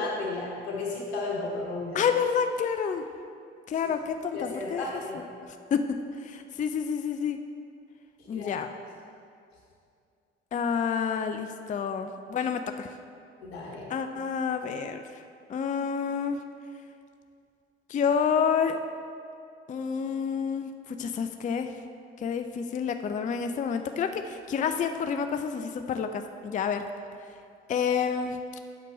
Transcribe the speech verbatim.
Porque sí cabe un poco. ¡Ay, verdad! Claro. Claro, qué tonta. ¿Por qué eso? Sí, sí, sí, sí, sí. Ya. ya. Ah, listo. Bueno, me toca. Dale. Ah, a ver. Uh, yo... Um, pucha, ¿sabes qué? Qué difícil de acordarme en este momento. Creo que quiero así ocurrirme cosas así súper locas. Ya, a ver. Eh...